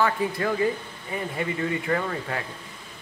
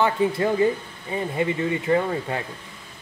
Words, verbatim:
Locking tailgate and heavy-duty trailering package.